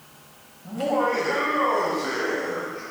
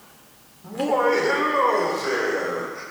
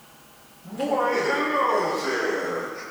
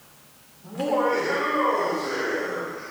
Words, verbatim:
Why, hello there!